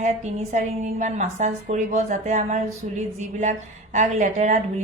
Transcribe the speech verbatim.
তিনি চাৰি মিনিট মান মাসাজ কৰিব যাতে আমাৰ চুলিত যিবিলাক লেতেৰা ধূলি